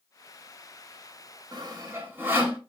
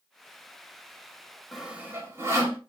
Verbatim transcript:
(no speech)